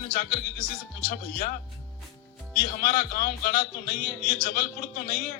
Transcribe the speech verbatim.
जाकर के किसी से पूछा, भैया ये हमारा गांव गड़ा तो नहीं है, ये जबलपुर तो नहीं है?